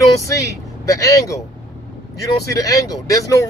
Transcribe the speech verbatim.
don't see the angle. You don't see the angle. There's no